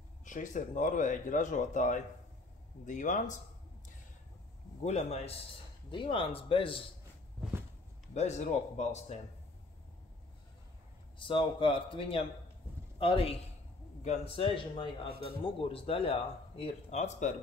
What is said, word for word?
Šis ir Norvēģi ražotāji dīvāns. Guļamais dīvāns bez, bez roku balstiem. Savukārt viņam arī gan sēžamajā, gan muguras daļā ir atspērga